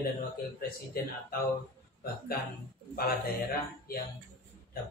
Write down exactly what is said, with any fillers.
dan wakil presiden atau bahkan kepala daerah yang dapat